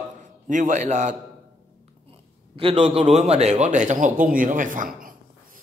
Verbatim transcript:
Như vậy là cái đôi câu đối mà để có để trong hậu cung thì nó phải phẳng.